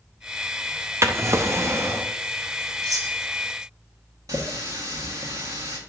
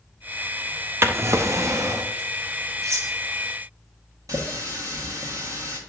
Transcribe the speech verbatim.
(no speech)